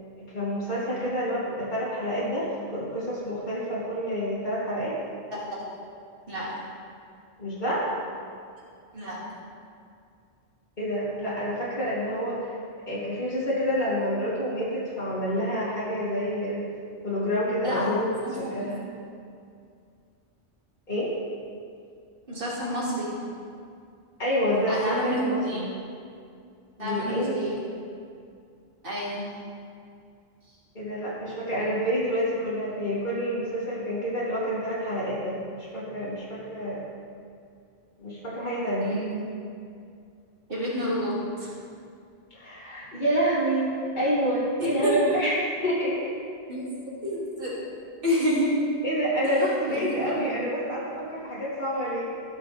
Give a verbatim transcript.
كان مسلسل كده اللي هو بيبقى ثلاث حلقات ده، ق- قصص مختلفة كل ثلاث حلقات. مش ده؟ ايه ده؟ لا انا فاكرة ان هو إيه، كان في مسلسل كده لما مراته ماتت فعمل لها حاجة زي هولوجرام كده. لا هو مسلسل ايه؟ مسلسل مصري. ايوه ده انا عامل منه مصري. جزئين انا عامل منه جزئين. جزئين ايوه. ايه ده؟ لا مش فاكرة، انا في بالي دلوقتي كل هي كل مسلسل كان كده اللي هو كان ثلاث حلقات ده، مش فاكرة مش فاكرة مش فاكرة حاجة تانية. أمم. يا بيت نور. يا لهوي ايوه، ايه الهبل ده؟ ايه ده؟ انا رحت بعيد قوي، انا بس قعدت افكر في حاجات صعبة ليه.